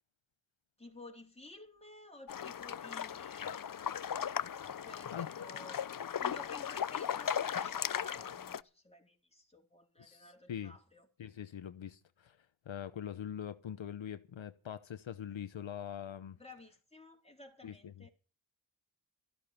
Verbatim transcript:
Tipo di film o tipo di quello, il mio film preferito è non so se l'hai mai visto con Leonardo Sì, DiCaprio. sì, sì, sì, l'ho visto. Eh, quello sul, appunto che lui è, è pazzo e sta sull'isola. mm, Bravissimo, Sì, sì, sì. esattamente.